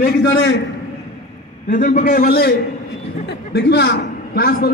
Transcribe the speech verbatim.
एक जड़े प्रेजेंट पके गले देखिबा क्लास